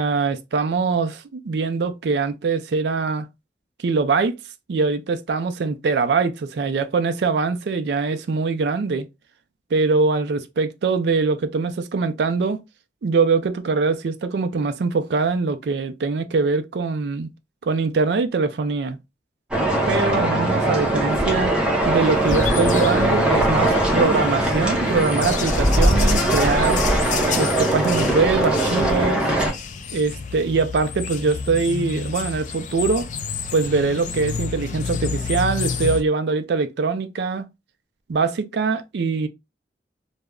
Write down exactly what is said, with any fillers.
Ah, estamos viendo que antes era kilobytes y ahorita estamos en terabytes, o sea, ya con ese avance ya es muy grande. Pero al respecto de lo que tú me estás comentando, yo veo que tu carrera sí está como que más enfocada en lo que tiene que ver con, con internet y telefonía. Pero al menos a diferencia de lo que yo estoy llevando, es más programación, programar aplicaciones, crear este, páginas web, archivos, este, y aparte pues yo estoy, bueno, en el futuro pues veré lo que es inteligencia artificial, estoy llevando ahorita electrónica básica y